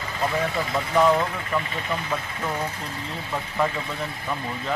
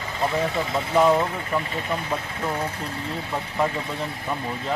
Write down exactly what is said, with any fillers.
अब ऐसा बदलाव हो कि कम से कम बच्चों के लिए बच्चा का वजन कम हो जाए।